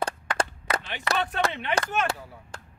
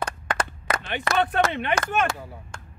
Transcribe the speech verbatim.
Nice work, Samim. Nice work.